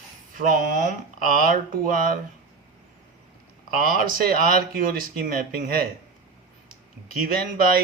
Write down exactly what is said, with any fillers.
from are to are, are से are की ओर इसकी मैपिंग है, गिवन बाय